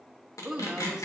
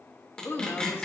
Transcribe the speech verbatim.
Who knows?